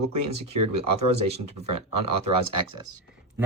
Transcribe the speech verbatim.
publicly and secured with authorization to prevent unauthorized access.